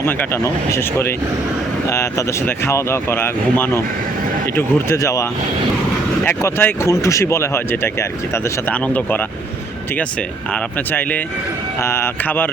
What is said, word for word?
সময় কাটানো, বিশেষ করে তাদের সাথে খাওয়া দাওয়া করা, ঘুমানো, একটু ঘুরতে যাওয়া, এক কথায় খুনটুসি বলে হয় যেটাকে আর কি, তাদের সাথে আনন্দ করা, ঠিক আছে। আর আপনি চাইলে খাবার